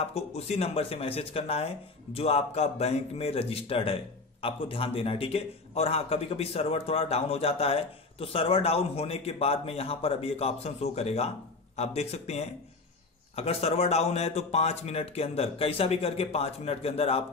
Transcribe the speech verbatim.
आपको उसी नंबर से मैसेज करना है जो आपका बैंक में रजिस्टर्ड है, आपको ध्यान देना है, ठीक है। और हाँ, कभी कभी सर्वर थोड़ा डाउन हो जाता है, तो सर्वर डाउन होने के बाद में यहाँ पर अभी एक ऑप्शन शो करेगा, आप देख सकते हैं। अगर सर्वर डाउन है तो पांच मिनट के अंदर, कैसा भी करके पांच मिनट के अंदर आप